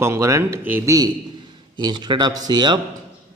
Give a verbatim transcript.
congruent A B. Instead of C F,